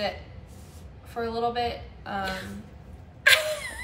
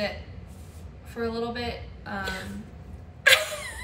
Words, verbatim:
it for a little bit. Um,